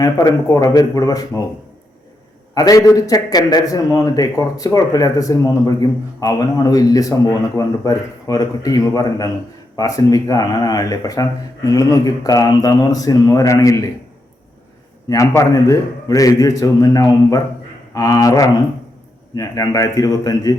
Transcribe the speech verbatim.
അങ്ങനെ പറയുമ്പോൾ കുറേ പേർക്ക് ഇവിടെ വിഷമവും. അതായത് ഒരു ചെക്കൻ്റെ ഒരു സിനിമ വന്നിട്ട് കുറച്ച് കുഴപ്പമില്ലാത്ത സിനിമ വന്നപ്പോഴേക്കും അവനാണ് വലിയ സംഭവം എന്നൊക്കെ പറഞ്ഞിട്ട് ഓരോ ടീം പറഞ്ഞിട്ടാണ് ആ സിനിമയ്ക്ക് കാണാൻ ആളില്ലേ. പക്ഷെ നിങ്ങൾ നോക്കി കാന്ത എന്ന് പറഞ്ഞ സിനിമ വരാണെങ്കിലേ, ഞാൻ പറഞ്ഞത് ഇവിടെ എഴുതി വെച്ചത് ഒന്ന് നവംബർ ആറാണ് രണ്ടായിരത്തി ഇരുപത്തഞ്ച്